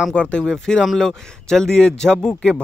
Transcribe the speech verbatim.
काम करते हुए फिर हम लोग चल दिए झब्बू के